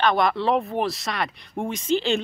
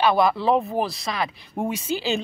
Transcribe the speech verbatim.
our loved ones sad. We will see a